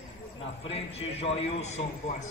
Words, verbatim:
Na frente, Joilson com a